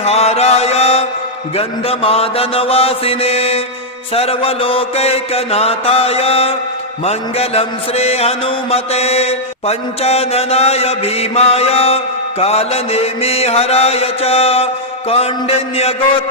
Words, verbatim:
हाराय गन्धमादनवासिने सर्वलोकैकनाथाय मङ्गलं श्री हनुमते पञ्चाननाय भीमाय कालनेमि हराय च कौण्डिन्यगोत्र